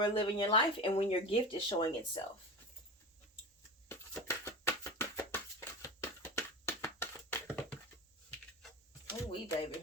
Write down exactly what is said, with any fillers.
you're living your life and when your gift is showing itself. Oh, we baby.